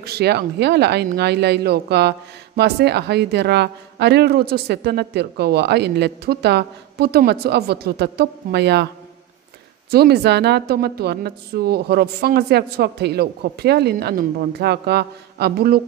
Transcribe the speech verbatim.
Shia ang hiala ay ngay lay loka mase ahay dera aril ru chu setana tirkawa a inlet thuta putoma chu avotluta top maya chu mizana to matuarna chu horop fanga jak chuak theilo khophrialin anun ron thlaka abuluk